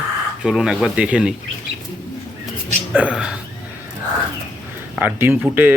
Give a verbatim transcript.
চলুন একবার দেখে নিই। আর ডিম ফুটে